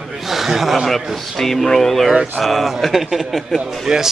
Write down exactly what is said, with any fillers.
Coming up with steamroller. Uh, yes.